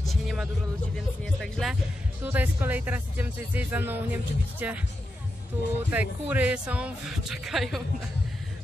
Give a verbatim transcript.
Dzisiaj nie ma dużo ludzi, więc nie jest tak źle. Tutaj z kolei teraz idziemy coś zjeść za mną, nie wiem czy widzicie, tutaj kury są, czekają na